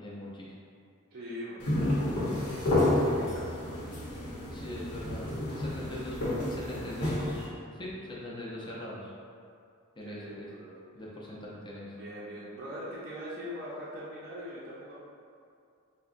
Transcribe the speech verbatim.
Не мутить. Ты... Sí, es verdad. setenta y dos, setenta y dos, sí, setenta y dos cerrados. Era ese de, de porcentaje que tenéis. Bien, bien. Brother, ¿qué te iba a decir? Voy acá a terminar y ahorita jugamos.